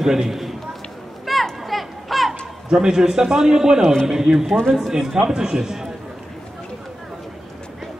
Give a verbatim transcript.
Ready. Drum major Stefania Bueno, you may begin your performance in competition.